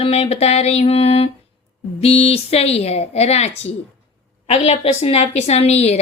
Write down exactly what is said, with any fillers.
मैं बता रही हूँ बी सही है, रांची। अगला प्रश्न आपके सामने ये